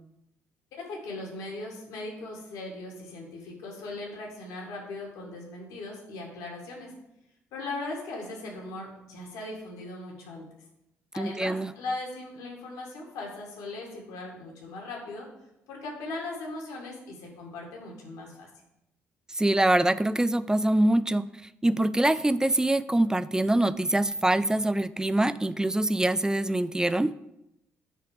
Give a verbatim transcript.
Fíjate que los medios médicos serios y científicos suelen reaccionar rápido con desmentidos y aclaraciones, pero la verdad es que a veces el rumor ya se ha difundido mucho antes. Además, Entiendo. la, desin- la información falsa suele circular mucho más rápido porque apela a las emociones y se comparte mucho más fácil. Sí, la verdad creo que eso pasa mucho. ¿Y por qué la gente sigue compartiendo noticias falsas sobre el clima, incluso si ya se desmintieron?